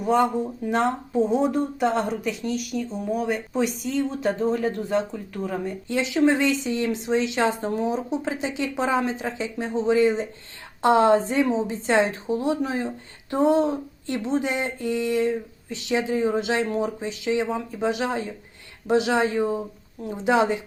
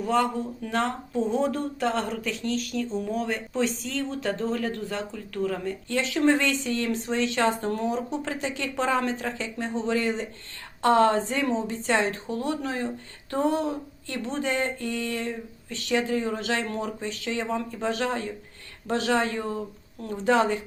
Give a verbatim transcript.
увагу на погоду та агротехнічні умови посіву та догляду за культурами. Якщо ми висіємо своєчасно моркву при таких параметрах, як ми говорили, а зиму обіцяють холодною, то і буде і щедрий урожай моркви, що я вам і бажаю. Бажаю вдалих